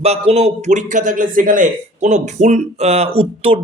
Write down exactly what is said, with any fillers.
বা কোনো পরীক্ষা থাকলে সেখানে কোনো ভুল উত্তর